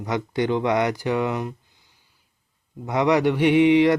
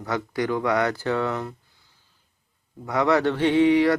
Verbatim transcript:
भक्तिरुवाच भवद्भिः